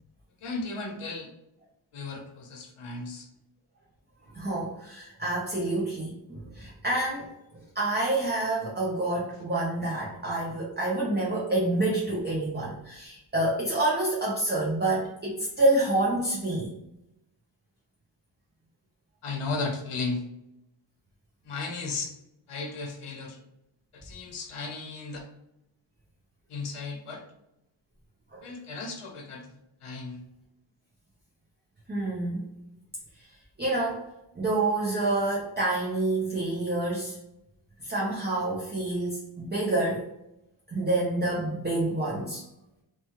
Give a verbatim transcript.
You can't even tell to your closest friends. Oh, absolutely. And I have uh, got one that I w- I would never admit to anyone. Uh, it's almost absurd, but it still haunts me. I know that feeling. Mine is tied to a failure that seems tiny in the inside but felt catastrophic at the time. You know, those uh, tiny failures somehow feels bigger than the big ones.